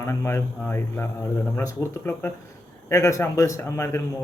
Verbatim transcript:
കാണന്മാരും ആയിട്ടുള്ള ആളുകൾ നമ്മുടെ സുഹൃത്തുക്കളൊക്കെ ഏകദേശം അമ്പത് ശതമാനത്തിന്